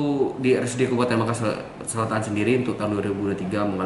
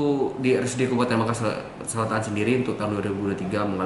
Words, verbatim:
Di R S U D Kabupaten Makassar Selatan sendiri untuk tahun dua ribu dua puluh tiga